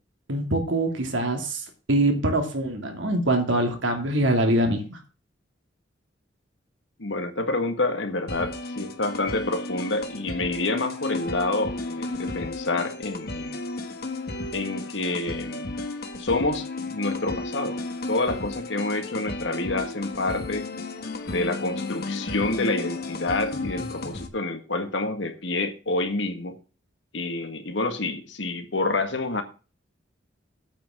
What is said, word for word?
un poco quizás eh, profunda, ¿no? En cuanto a los cambios y a la vida misma. Bueno, esta pregunta en verdad sí está bastante profunda y me iría más por el lado de pensar en, en que somos nuestro pasado. Todas las cosas que hemos hecho en nuestra vida hacen parte de la construcción de la identidad y del propósito en el cual estamos de pie hoy mismo. Y, y bueno, si, si borrásemos a